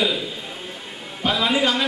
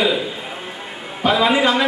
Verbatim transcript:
పది మంది